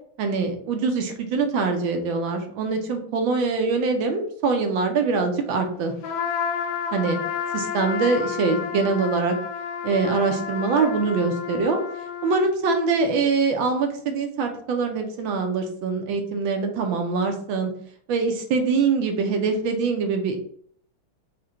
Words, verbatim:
Hani, ucuz iş gücünü tercih ediyorlar. Onun için Polonya'ya yönelim son yıllarda birazcık arttı. Hani, sistemde şey, genel olarak, eee, araştırmalar bunu gösteriyor. Umarım sen de, eee, almak istediğin sertifikaların hepsini alırsın, eğitimlerini tamamlarsın ve istediğin gibi, hedeflediğin gibi bir